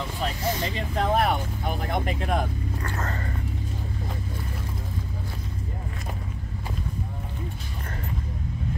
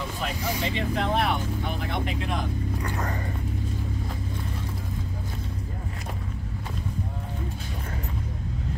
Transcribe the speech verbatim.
I was like, oh, maybe it fell out. I was like, I'll pick it up.